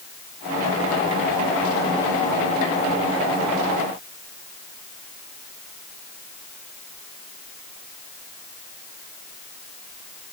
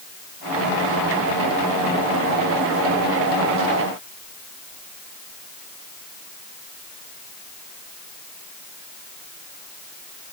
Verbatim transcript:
(no speech)